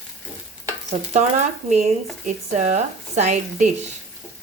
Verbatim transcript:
So, tonak means it's a side dish.